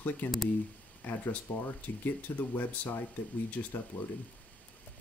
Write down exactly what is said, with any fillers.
click in the address bar to get to the website that we just uploaded.